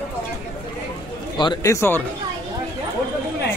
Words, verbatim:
और इस और